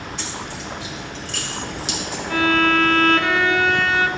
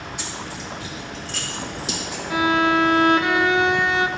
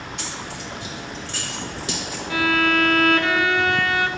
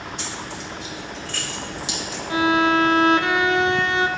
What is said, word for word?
(no speech)